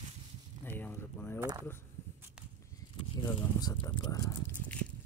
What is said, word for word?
Ahí vamos a poner otros y los vamos a tapar.